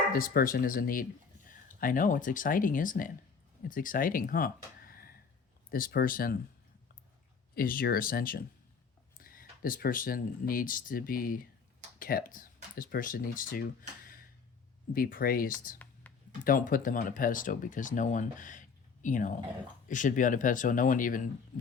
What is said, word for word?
this person is in need. I know, it's exciting, isn't it? It's exciting, huh? This person is your ascension. This person needs to be kept. This person needs to be praised. Don't put them on a pedestal, because no one, you know, should be on a pedestal. No one even